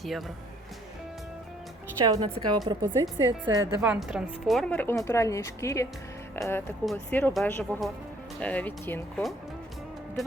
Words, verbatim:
євро. Ще одна цікава пропозиція – це диван-трансформер у натуральній шкірі такого сіро-бежевого відтінку.